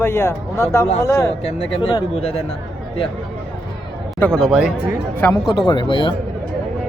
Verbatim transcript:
ভাইয়া ওনার দাম হলে কেমনে কেমনে একটু বোঝা দেন না কত ভাই শামুক কত করে ভাইয়া